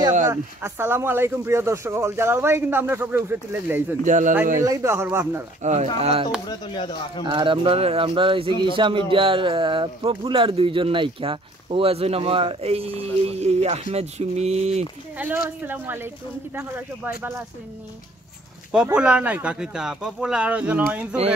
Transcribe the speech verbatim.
আসসালামু আলাইকুম প্রিয় দর্শক সকল। জালাল ভাই কিন্তু আমরা সবরে উপরে তুলে দিলাইছেন, জালাল ভাই লাগি দোয়া করব আপনারা। আমরা তো উপরে তুলে দাও। আর আমরা আমরা হইছে কি ঈশা মিডিয়ার পপুলার দুইজন নায়িকা ও আছেন আমার এই এই আহমেদ সুমি। হ্যালো আসসালামু আলাইকুম, কিতা হলো সবাই ভালো আছেন নি? পপুলার নায়িকা কিতা পপুলার যেন